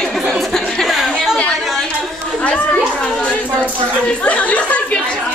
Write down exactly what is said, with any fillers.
Oh my god.